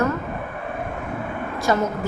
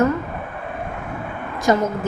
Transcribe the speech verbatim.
চমক